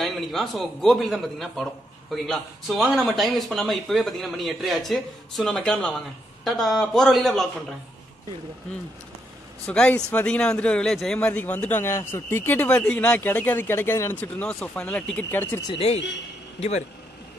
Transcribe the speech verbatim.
Join பண்ணிக்கலாம். So கோபியில் தான் பார்த்தீங்கன்னா படம். ஓகேங்களா? ஸோ வாங்க நம்ம டைம் வேஸ்ட் பண்ணாமல் இப்போவே பார்த்தீங்கன்னா மணி எட்டரை ஆச்சு. ஸோ நம்ம கிளம்பலாம் வாங்க. டாடா. போகிற வழியில் விளாக் பண்ணுறேன். ம் ஸோ கைஸ் பார்த்தீங்கன்னா வந்துட்டு ஒரு வழியாக ஜெயமாரதிக்கு வந்துட்டோங்க. ஸோ டிக்கெட்டு பார்த்தீங்கன்னா கிடைக்காது கிடைக்காதுன்னு நினச்சிட்டு இருந்தோம். ஸோ ஃபைனலாக டிக்கெட் கிடச்சிருச்சு. டேய் இங்கே பாரு.